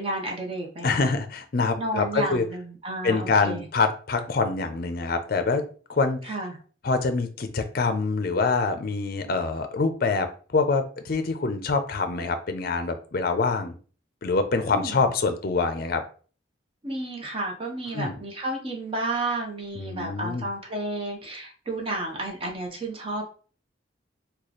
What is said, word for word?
งานอดิเรกไหมคะ? นับครนอนับ กอ็คือยางหนึ่ง อา เป็นกโอเค ารพัก พักผ่อนอย่างหนึ่งอะครับ แต่ว่าควร ค่ะ พอจะมีกิจกรรม หรือว่ามี เอ่อ รูปแบบพวกว่า ที่ ที่คุณชอบทำไหมครับ? เป็นงานแบบเวลาว่าง หรือว่าเป็นความชอืม อบส่วนตัว อย่างเงี้ยครับ มีค่ะ ก็มีอืม แบบมีเข้ายิมบ้าง มีอืแบบ อ่า ฟัม งเพลง ดูหนัง อัน อันเนี้ยชื่นชอบ